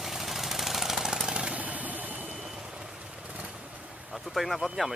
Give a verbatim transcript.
A tutaj nawadniamy